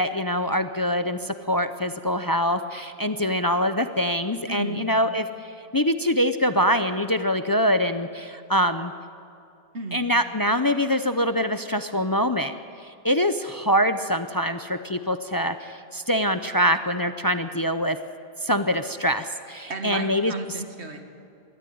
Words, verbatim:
that, you know, are good and support physical health and doing all of the things. And, you know, if maybe two days go by and you did really good and um and now now maybe there's a little bit of a stressful moment. It is hard sometimes for people to stay on track when they're trying to deal with some bit of stress. And And life maybe comes into it.